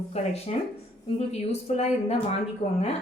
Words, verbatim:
Collection உங்களுக்கு யூஸ்ஃபுல்லாக இருந்தால் வாங்கிக்கோங்க.